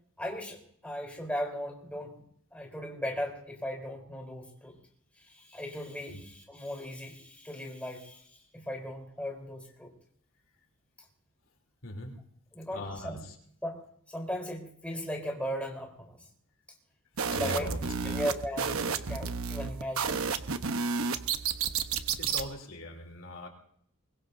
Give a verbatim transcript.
I wish I should have known. Don't. It would be better if I don't know those truths. It would be more easy to live life if I don't heard those truths. Mm-hmm. Because Uh, some, some- sometimes it feels like a burden upon us. The weight is heavier than we can even imagine. it's obviously, I mean, uh,